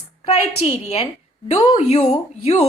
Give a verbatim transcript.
criterion do you use